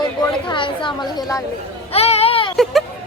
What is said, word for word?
गोड खायचं आम्हाला हे लागले.